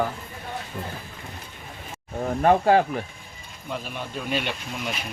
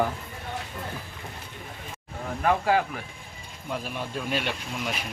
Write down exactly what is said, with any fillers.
नाव काय आपलं? माझं नाव देवणे लक्ष्मण नरसिंह.